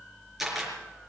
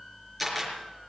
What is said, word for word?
(no speech)